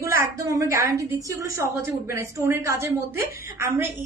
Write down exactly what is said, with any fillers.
এগুলো একদম আমরা গ্যারান্টি দিচ্ছি, এগুলো সহজে উঠবে না। স্টোনের কাজের মধ্যে আমরা